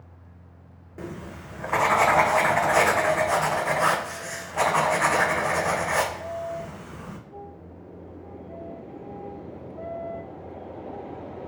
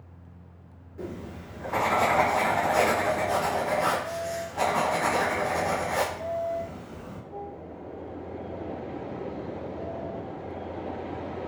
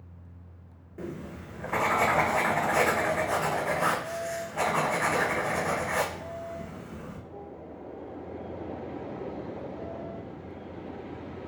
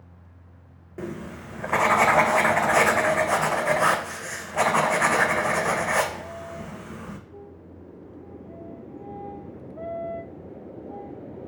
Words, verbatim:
(no speech)